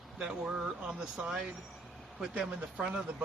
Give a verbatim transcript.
that were on the side, put them in the front of the boat.